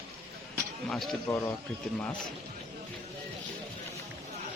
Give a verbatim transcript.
মাছটি বড় আকৃতির মাছ।